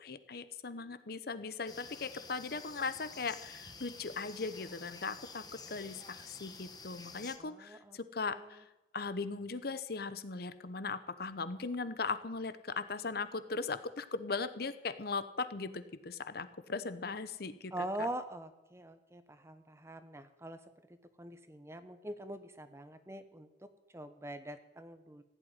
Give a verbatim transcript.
Kayak kayak semangat bisa bisa, tapi kayak ketawa, jadi aku ngerasa kayak lucu aja gitu kan, Kak, aku takut ke distraksi gitu. Makanya aku Oh, suka, oke. eee, bingung juga sih harus ngelihat ke mana, apakah nggak mungkin kan, Kak, aku ngelihat ke atasan aku terus aku takut banget dia kayak ngelotot gitu-gitu saat aku presentasi gitu, Kak. Oh, oke oke, paham paham. Nah, kalau seperti itu kondisinya, mungkin kamu bisa banget nih untuk coba datang dul